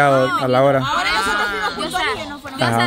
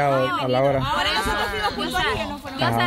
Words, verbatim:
A la hora. Ahora nosotros fuimos puntuales y no fueron.